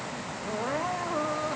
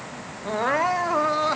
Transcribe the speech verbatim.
(no speech)